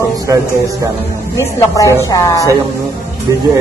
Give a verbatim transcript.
Subscribe kayo sa channel niya. Miss Lucrecia. Siya, siya yung video